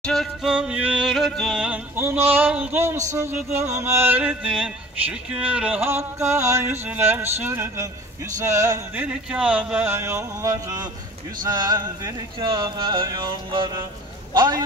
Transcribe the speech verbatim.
Çıktım yürüdüm, un oldum, sızdım, eridim. Şükür Hakk'a yüzler sürdüm. Güzeldir Kabe yolları, güzeldir Kabe yolları. Ay